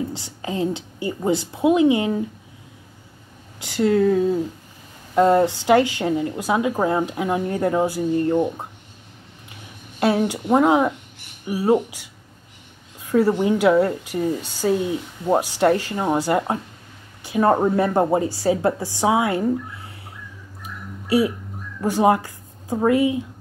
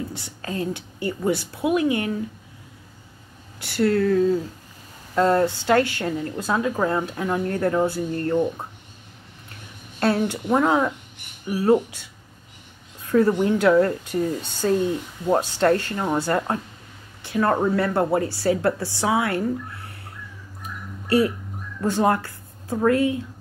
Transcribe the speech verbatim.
and it was pulling in to a station, and it was underground, and I knew that I was in New York. And when I looked through the window to see what station I was at, I cannot remember what it said, but the sign, it was like three